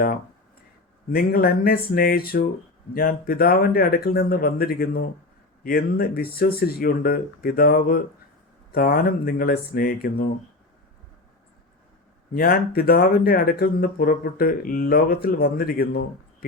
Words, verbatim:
നിങ്ങൾ എന്നെ സ്നേഹിച്ചു, ഞാൻ പിതാവിൻ്റെ അടുക്കൽ നിന്ന് വന്നിരിക്കുന്നു എന്ന് വിശ്വസിച്ചുകൊണ്ട് പിതാവ് താനും നിങ്ങളെ സ്നേഹിക്കുന്നു. ഞാൻ പിതാവിൻ്റെ അടുക്കൽ നിന്ന് പുറപ്പെട്ട് ലോകത്തിൽ വന്നിരിക്കുന്നു.